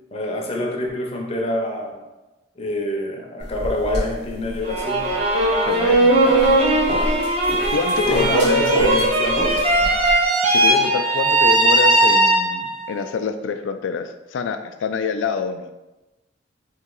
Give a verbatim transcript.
hacer la triple frontera eh, acá Paraguay, Argentina y Brasil. ¿Cuánto te Te quería preguntar, ¿cuánto te demoras en, en hacer las tres fronteras? Sana, están ahí al lado, ¿no?